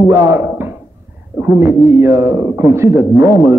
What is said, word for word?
who are who may be uh, considered normal